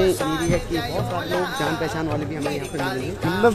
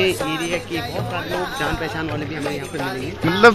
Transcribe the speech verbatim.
Area की बहुत सारे लोग जान पहचान वाले भी हमें यहाँ पे मिले। मतलब